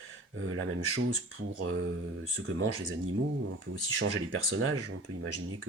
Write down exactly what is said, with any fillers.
Euh, la même chose pour euh, ce que mangent les animaux, on peut aussi changer les personnages, on peut imaginer que